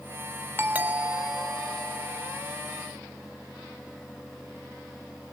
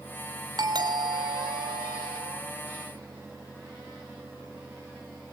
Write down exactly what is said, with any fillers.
(no speech)